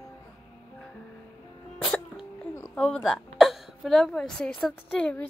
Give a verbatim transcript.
I love that. Whenever I say something to him, he's